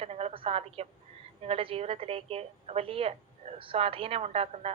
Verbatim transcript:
നിങ്ങൾക്ക് സാധിക്കും. നിങ്ങളുടെ ജീവിതത്തിലേക്ക് വലിയ സ്വാധീനമുണ്ടാക്കുന്ന